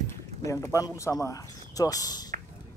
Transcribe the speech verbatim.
Yang depan pun sama, jos.